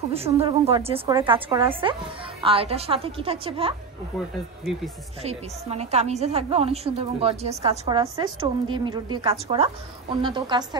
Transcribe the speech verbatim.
খুবই সুন্দর এবং গর্জিয়াস করে কাজ করা আছে। আর এটার সাথে কি থাকছে ভাইয়া? উপরটা থ্রি পিস থ্রি পিস মানে কামিজে থাকবে, অনেক সুন্দর এবং গর্জিয়াস কাজ করা আছে, স্টোন দিয়ে মিরর দিয়ে কাজ করা, অন্যতেও কাজ থাকবে।